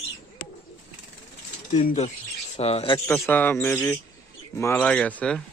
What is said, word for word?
তিনটা ছা, একটা ছা মেবি মারা গেছে।